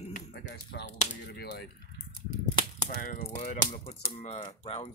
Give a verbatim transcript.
That guy's probably gonna be like, fire the wood. I'm gonna put some uh, rounds